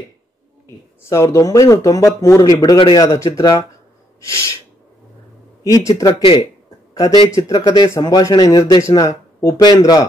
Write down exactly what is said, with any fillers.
ಸಾವಿರದ ಒಂಬೈನೂರ ತೊಂಬತ್ತ್ ಮೂರರಲ್ಲಿ ಬಿಡುಗಡೆಯಾದ ಚಿತ್ರ ಶ್. ಈ ಚಿತ್ರಕ್ಕೆ ಕಥೆ, ಚಿತ್ರಕಥೆ, ಸಂಭಾಷಣೆ, ನಿರ್ದೇಶನ ಉಪೇಂದ್ರ.